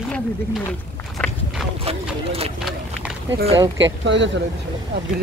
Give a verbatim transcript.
देखने ओके।